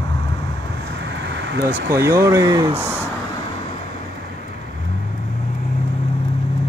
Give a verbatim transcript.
Los Coyores.